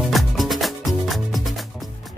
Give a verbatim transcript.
(no speech)